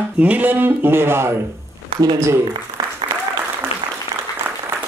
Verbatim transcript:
मिलन Newar. मिलन जी